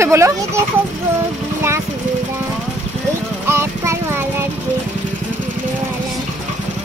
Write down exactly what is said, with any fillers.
बोलो ये देखो गिलास मिला, एक एप्पल वाला वाला